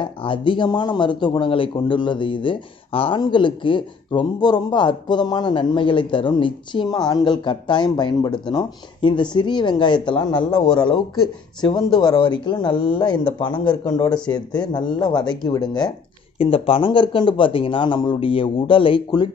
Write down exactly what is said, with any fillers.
அதிகமான மருத்துவ குணங்களை கொண்டுள்ளது. இது ஆண்களுக்கு ரொம்ப ரொம்ப அற்புதமான நன்மைகளை தரும். நிச்சயமாக ஆண்கள் கட்டாயம் பயன்படுத்தணும். இந்த சிறிய வெங்காயத்தெல்லாம் நல்லா ஓரளவுக்கு சிவந்து வர வரைக்கும் நல்லா இந்த பனங்கற்கண்டோடு சேர்த்து நல்லா வதக்கி விடுங்க. இந்த பனங்கற்கண்டு பார்த்திங்கன்னா நம்மளுடைய உடலை குளிர்